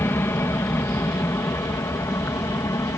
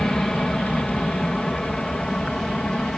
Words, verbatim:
(no speech)